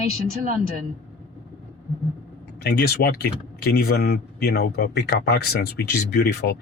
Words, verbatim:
to London. And guess what? Can, can even, you know, pick up accents, which is beautiful.